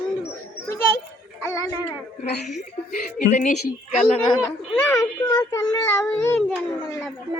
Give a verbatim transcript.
এটা নিশি কালা না না তোমার সামনে লাভ